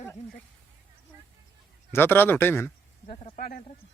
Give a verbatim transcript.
जत्रा आलो टाइम है ना जत्रा पाड्याला